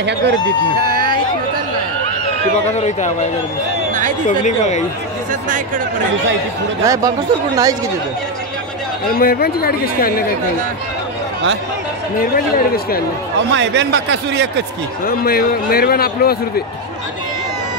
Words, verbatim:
ह्या गर्दीत बघा तर इथं आहे गर्दी पब्लिक बघायची दिसत नाही कडे पुढे नाही बघा कुठं नाहीच की तिथं मेहरबानची गाडी कशी काढली काय हा मेहरबानची गाडी कशी काढली अहो मेहरबान बकासूर एकच की मेहरबान आपलं वासरू ते